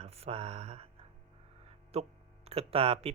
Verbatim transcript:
ฟ้าตุ๊กตาปิ